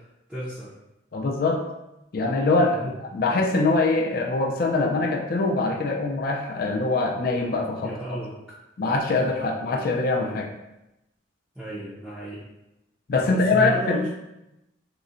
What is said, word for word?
ترسم. آه، بالظبط. يعني اللي هو بحس ان هو ايه، هو بيستنى لما انا كابتنه وبعد كده يقوم رايح آه، اللي هو نايم بقى في الخط خلاص. يتألق. ما عادش قادر ما عادش قادر يعمل حاجه. ايوه ده حقيقي. بس انت بس ايه رايك في برضه ال...